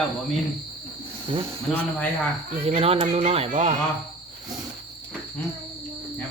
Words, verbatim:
หัวมินมานอนทำไมคะไม่ใช่มานอนน้ำนู้นหน่อยบ่